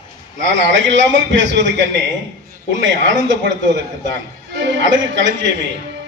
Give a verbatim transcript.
நான் அழகில்லாமல் பேசுவது கண்ணே உன்னை ஆனந்தப்படுத்துவதற்கு தான். அழகு களஞ்சியமே,